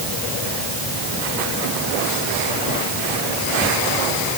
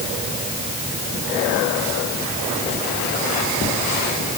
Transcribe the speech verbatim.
(no speech)